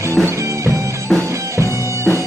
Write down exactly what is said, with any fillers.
(no speech)